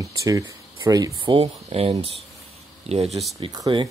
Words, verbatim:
two, three, four, and yeah, just to be clear,